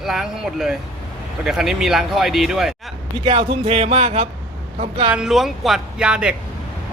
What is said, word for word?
ล้างทั้งหมดเลยเดี๋ยวคันนี้มีล้างท่อไอดีด้วยพี่แก้วทุ่มเทมากครับทำการล้วงกวาดยาเด็ก